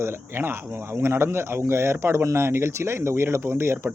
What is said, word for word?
ஏன்னா அவங்க நடந்த அவங்க ஏற்பாடு பண்ண நிகழ்ச்சியில் இந்த உயிரிழப்பு வந்து ஏற்பட்டு